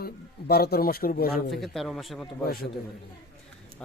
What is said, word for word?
বারো তেরো মাস করে বয়স, বারো থেকে তেরো মাসের মতো বয়স হতে পারে।